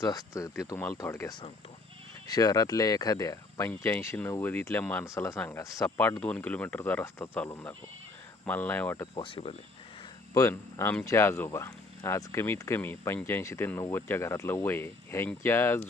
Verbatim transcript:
कसं असतं ते तुम्हाला थोडक्यात सांगतो. शहरातल्या एखाद्या पंच्याऐंशी नव्वदीतल्या माणसाला सांगा सपाट दोन किलोमीटरचा रस्ता चालून दाखव, मला नाही वाटत पॉसिबल आहे. पण आमचे आजोबा आज कमीत कमी पंच्याऐंशी ते नव्वदच्या घरातलं वय, ह्यांच्या